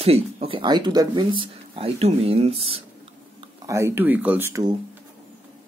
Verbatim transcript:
three. Okay, I two, that means I two means I two equals to